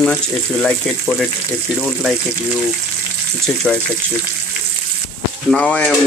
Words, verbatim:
much. If you like it, put it. If you don't like it, you it's your choice actually. Now I am